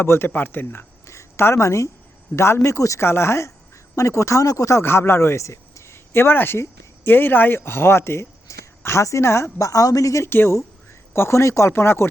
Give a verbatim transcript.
বলতে পারতেন না। তার মানে ডাল মে কুছ কালা হয়, মানে কোথাও না কোথাও ঘাবলা রয়েছে। এবার আসি, এই রায় হওয়াতে হাসিনা বা আওয়ামী লীগের কেউ কখনোই কল্পনা করতে